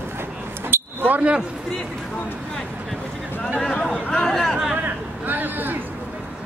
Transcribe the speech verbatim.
Корнер!